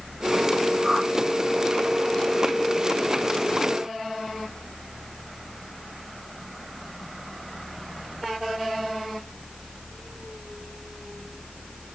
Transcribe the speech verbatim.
(no speech)